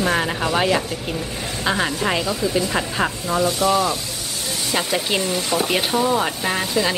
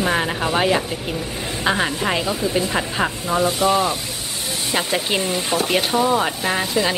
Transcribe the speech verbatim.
มานะคะว่าอยากจะกินอาหารไทยก็คือเป็นผัดผักเนาะแล้วก็อยากจะกินปอเปี๊ยะทอดนะซึ่งอันนี้